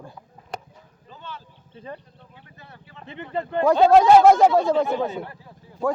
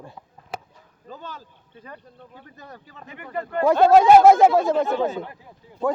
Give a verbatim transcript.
কইছে কইছে কইছে কইছে কইছে কইছে